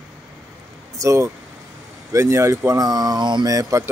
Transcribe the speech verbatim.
So wenye walikuwa na wamepata